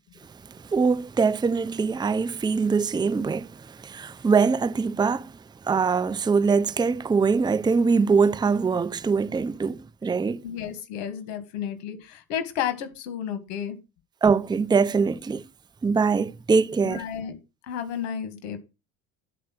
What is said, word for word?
Oh, definitely. I feel the same way. Well, Adipa, uh, so let's get going. I think we both have works to attend to, right? Yes, yes, definitely. Let's catch up soon, okay? Okay, definitely. Bye. Take care. Bye. Have a nice day.